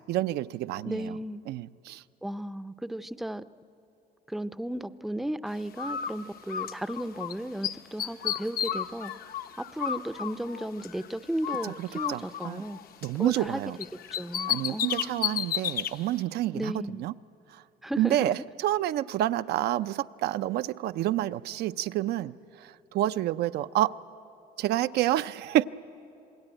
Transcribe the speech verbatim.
이런 얘기를 되게 많이 해요. 네. 예. 와 그래도 진짜 그런 도움 덕분에 아이가 그런 법을 다루는 법을 연습도 하고 배우게 돼서 앞으로는 또 점점점 이제 내적 그쵸. 힘도 그렇겠죠. 아 키워져서 더 너무 잘하게 좋아요. 되겠죠. 아니 혼자 어. 샤워하는데 엉망진창이긴 네. 하거든요. 근데 처음에는 "불안하다. 무섭다. 넘어질 것 같다." 이런 말 없이 지금은 도와주려고 해도 "아 제가 할게요."